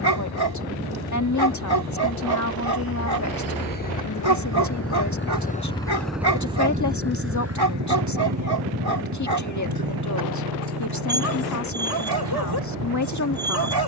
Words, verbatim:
avoid it. And meantime, spent an hour wandering around Rexton in the vicinity of Harry's cottage. But afraid lest Missus Octagon should see him, and keep Juliet within doors, he abstained from passing in front of the house, and waited on the path